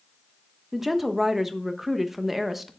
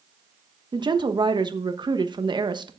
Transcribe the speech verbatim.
The Gentle Riders were recruited from the Arist